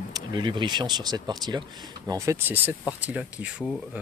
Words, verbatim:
le lubrifiant sur cette partie-là. Mais en fait, c'est cette partie-là qu'il faut